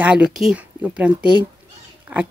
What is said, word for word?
alho aqui, eu plantei aqui